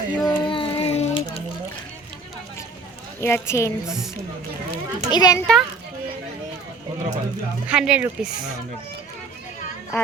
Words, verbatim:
Year chains. ఇది ఎంత? Hundred rupees.